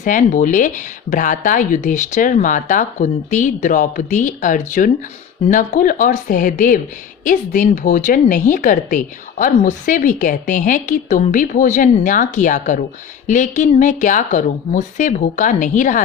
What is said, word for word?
सेन बोले, भ्राता युधिष्ठिर, माता कुंती, द्रौपदी, अर्जुन, नकुल और सहदेव इस दिन भोजन नहीं करते और मुझसे भी कहते हैं कि तुम भी भोजन ना किया करो, लेकिन मैं क्या करूं, मुझसे भूखा नहीं रहा